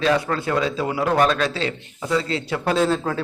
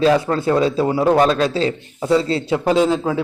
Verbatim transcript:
aspirants ఎవరైతే ఉన్నారో వాళ్ళకైతే అసలుకి చెప్పలేనటువంటి